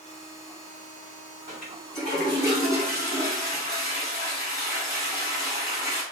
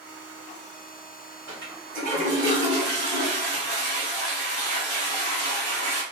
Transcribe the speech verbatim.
(no speech)